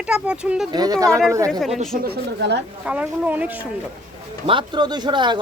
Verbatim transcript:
এটা পছন্দ দ্রুত অর্ডার করে ফেলেন। সুন্দর সুন্দর কালার, কালারগুলো অনেক সুন্দর। মাত্র দুইশো টাকা।